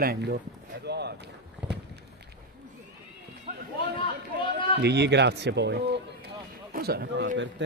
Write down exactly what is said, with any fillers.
Prendo. Digli grazie poi. Cos'è? Ah, per te.